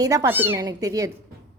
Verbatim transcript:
நீ தான் பார்த்துக்கணும், எனக்கு தெரியாது.